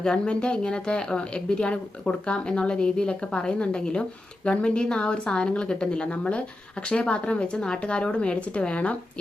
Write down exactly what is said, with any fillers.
Government ഇങ്ങനത്തെ egg biryani കൊടുക്കാം എന്നുള്ള രീതിയിലൊക്കെ പറയുന്നുണ്ടെങ്കിലും ഗവൺമെന്റിൽ നിന്ന് ആ ഒരു സാധനങ്ങൾ കിട്ടുന്നില്ല. നമ്മൾ അക്ഷയപാത്രം വെച്ച് നാട്ടുകാരോട് മേടിച്ചിട്ട് വേണം